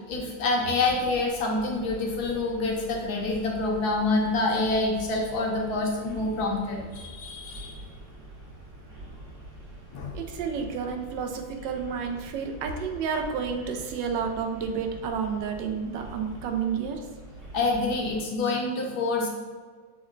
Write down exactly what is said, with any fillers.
If an A I creates something beautiful, who gets the credit? The programmer, the A I itself, or the person who prompted it? It's a legal and philosophical minefield. I think we are going to see a lot of debate around that in the upcoming years. I agree, it's going to force